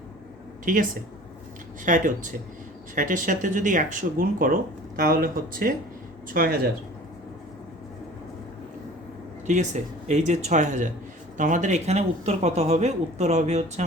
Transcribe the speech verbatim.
ঠিক আছে, ষাট হচ্ছে, ষাটের সাথে যদি একশো গুণ করো তাহলে হচ্ছে ছয় হাজার। ঠিক আছে, এই যে ছয় হাজার, তো আমাদের এখানে উত্তর কত হবে? উত্তর হবে হচ্ছে